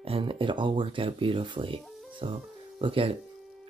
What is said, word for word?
and it all worked out beautifully. So look at